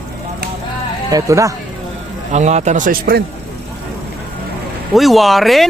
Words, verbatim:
Eto na. Angatan na sa sprint. Uy, Warren!